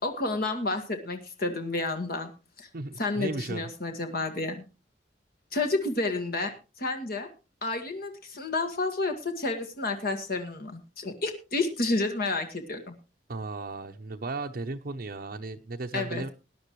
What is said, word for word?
O konudan bahsetmek istedim bir yandan. Sen ne Neymiş o? düşünüyorsun acaba diye. Çocuk üzerinde sence ailenin etkisi mi daha fazla yoksa çevresinin arkadaşlarının mı? Şimdi ilk, ilk düşünceni merak ediyorum. Aa, şimdi bayağı derin konu ya. Hani ne desem Evet. benim